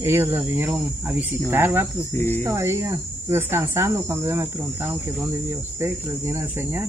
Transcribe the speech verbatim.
Ellos la vinieron a visitar, no, ¿va? Pues sí. Estaba ahí descansando cuando ya me preguntaron que dónde vivía usted, que les viene a enseñar.